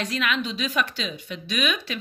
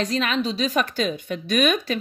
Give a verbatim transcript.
عايزين عنده دو فاكتور، فالدو